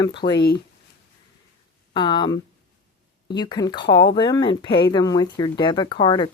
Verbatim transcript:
simply, um, you can call them and pay them with your debit card,